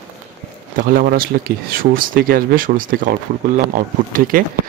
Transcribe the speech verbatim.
তাহলে আমার আসলে কি সোর্স থেকে আসবে, সোর্স থেকে আউটপুট করলাম, আউটপুট থেকে